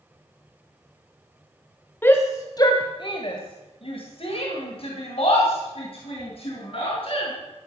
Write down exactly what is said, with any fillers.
Mister Penis, you seem to be lost between two mountains.